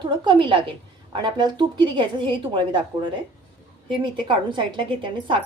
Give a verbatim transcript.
थोडं कमी लागेल. आणि आपल्याला तूप किती घ्यायचं हेही तुम्हाला मी दाखवणार आहे. हे मी ते काढून साईडला घेते आणि साखर